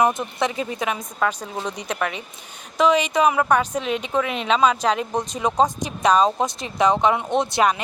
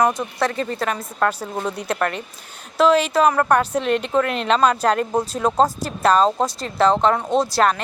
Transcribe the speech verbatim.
চোদ্দো তারিখের ভিতরে আমি পার্সেলগুলো দিতে পারি। তো এই তো আমরা পার্সেল রেডি করে নিলাম। আর জারিফ বলছিল কস্টিপ দাও কস্টিপ দাও, কারণ ও জানে